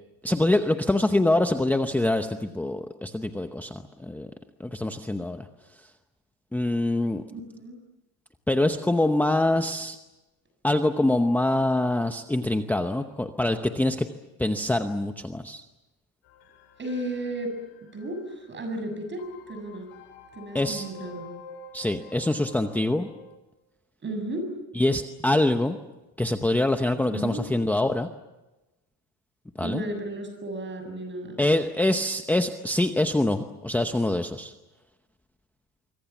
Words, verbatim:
se podría, lo que estamos haciendo ahora se podría considerar este tipo, este tipo de cosa, eh, lo que estamos haciendo ahora. Mm, pero es como más, algo como más intrincado, ¿no? Para el que tienes que pensar mucho más. Eh, uf, a ver, repite, perdona. Que me es, sí, es un sustantivo uh-huh. y es algo que se podría relacionar con lo que estamos haciendo ahora. ¿Vale? Vale, pero no es jugar ni nada. Es, es, es, sí, es uno. O sea, es uno de esos.